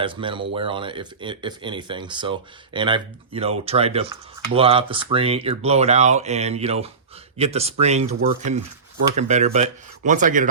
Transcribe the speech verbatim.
has minimal wear on it, if if anything. So, and I've, you know, tried to blow out the spring, or blow it out and, you know, get the spring to working working better. But once I get it